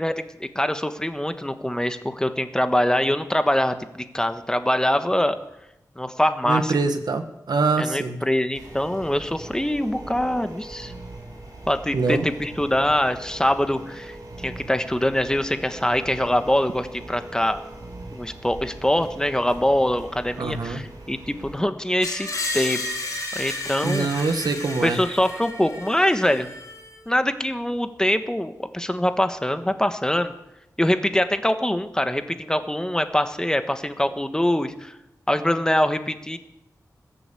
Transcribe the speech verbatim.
É, cara, eu sofri muito no começo porque eu tinha que trabalhar e eu não trabalhava tipo de casa, eu trabalhava numa Uma farmácia, empresa e tal. Ah, é numa sim. empresa, então eu sofri um bocado, isso, pra ter, ter tempo Não. de estudar, sábado tinha que estar estudando e às vezes você quer sair, quer jogar bola, eu gosto de praticar um espo- esporte, né, jogar bola, academia, Aham. e tipo, não tinha esse tempo, então Não, eu sei a como pessoa é. sofre um pouco, mas velho, nada que o tempo, a pessoa não vai passando, vai passando. Eu repeti até em cálculo um, cara. Repeti em cálculo um, aí passei, aí passei no cálculo dois. Álgebra linear eu repeti